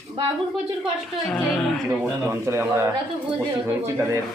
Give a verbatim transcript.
বাবুর প্রচুর কষ্ট হয়েছে। অঞ্চলে আমরা উপস্থিত হয়েছি তাদের